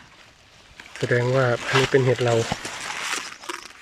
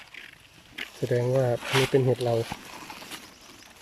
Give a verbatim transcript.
แสดงว่าอันนี้เป็นเห็ดเรา